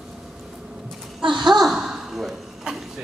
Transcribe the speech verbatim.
Aha! What?